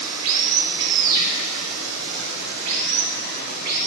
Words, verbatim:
(no speech)